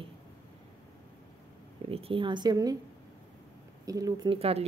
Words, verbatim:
देखिए यहाँ से हमने ये लूप निकाल लिया।